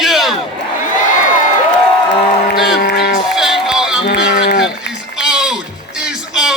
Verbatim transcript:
you. Every single American is owed, is owed.